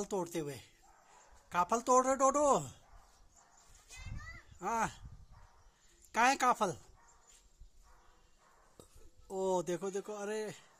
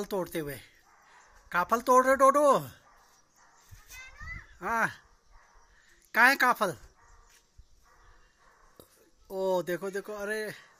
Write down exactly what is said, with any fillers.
तोड़ते हुए। काफल तोड़ रहे डोडो? हाँ, कहाँ है काफल? ओ देखो देखो, अरे